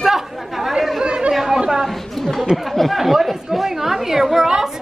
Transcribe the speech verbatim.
What is going on here? We're all